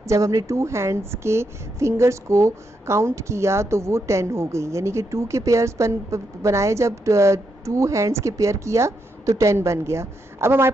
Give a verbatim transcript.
जब हमने to hands के फिंगर्स को काउंट किया तो वो टेन हो गई, यानी कि टू के पेयर्स बन बनाए, जब टू हैंड्स के पेयर किया तो टेन बन गया। अब हमारे